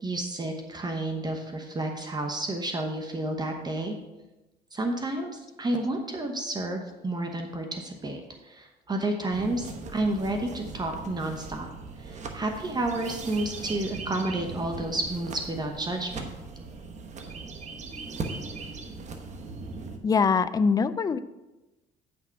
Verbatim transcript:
use it kind of reflects how social you feel that day. Sometimes I want to observe more than participate. Other times I'm ready to talk nonstop. Happy hour seems to accommodate all those moods without judgment. Yeah, and no one